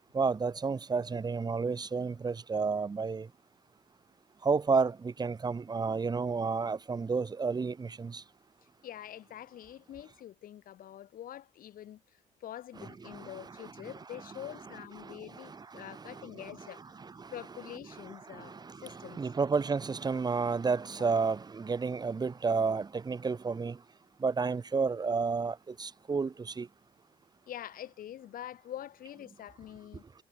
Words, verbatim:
Wow, that sounds fascinating. I'm always so impressed uh, by how far we can come, uh, you know, uh, from those early missions. Yeah, exactly. It makes you think about what even possible in the future. They showed some really uh, cutting edge uh, populations uh, The systems. propulsion system, uh, that's uh, getting a bit uh, technical for me, but I am sure uh, it's cool to see. Yeah, it is. But what really struck me